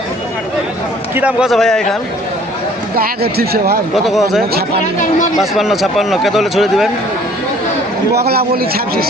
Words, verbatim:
কি দাম কত ভাই এখান আগে ঠিক আছে ভাই কত কত আছে পাঁচপান্ন ছাপ্পান্ন কত হলে ছেড়ে দিবেন বগলা বলি ছাব্বিশ